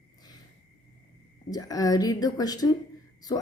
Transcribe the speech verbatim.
Uh, read the question. So